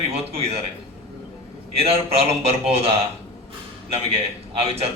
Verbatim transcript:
ಇವತ್ತಿಗೂ ಇದ್ದಾರೆ. ಏನಾದ್ರು ಪ್ರಾಬ್ಲಮ್ ಬರ್ಬೋದಾ ನಮಗೆ ಆ ವಿಚಾರ